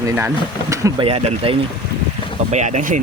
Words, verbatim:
Ninano, bayadan tayo ni. Pabayadan yun.